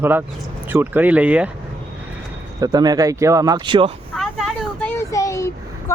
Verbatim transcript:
થોડાક શૂટ કરી લઈએ. તો તમે કંઈ કહેવા માગશો? આ સાડું કયું છે?